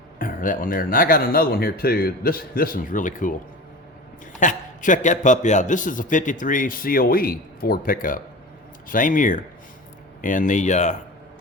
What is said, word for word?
That one there. And I got another one here too. This this one's really cool. Check that puppy out. This is a fifty-three C O E Ford pickup. Same year. And the uh,